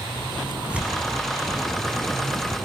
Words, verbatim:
(no speech)